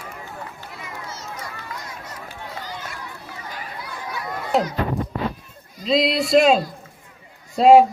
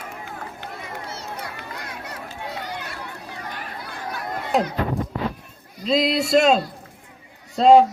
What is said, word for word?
Reserve. Serve.